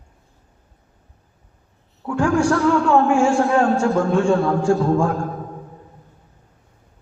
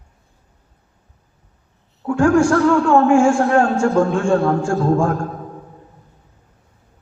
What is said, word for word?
कुठे विसरलो होतो आम्ही हे सगळे आमचे बंधुजन, आमचे भूभाग.